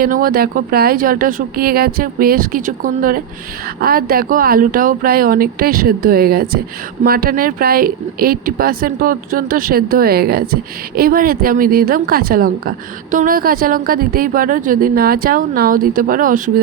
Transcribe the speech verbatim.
নেবো। দেখো প্রায় জলটা শুকিয়ে গেছে বেশ কিছুক্ষণ ধরে, আর দেখো আলুটাও প্রায় অনেকটাই সেদ্ধ হয়ে গেছে, মাটনের প্রায় এইটটি পার্সেন্ট পর্যন্ত সেদ্ধ হয়ে গেছে। এবার এতে আমি দিয়ে দিলাম কাঁচা লঙ্কা। তোমরা কাঁচা লঙ্কা দিতেই পারো, যদি না চাও নাও দিতে পারো, অসুবিধা